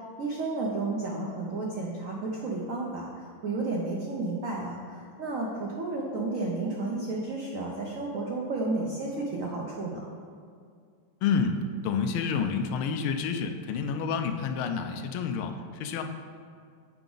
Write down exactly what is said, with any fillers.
医生呢给我们讲了很多检查和处理方法，我有点没听明白啊。那普通人懂点临床医学知识啊，在生活中会有哪些具体的好处呢？嗯，懂一些这种临床的医学知识，肯定能够帮你判断哪一些症状是需要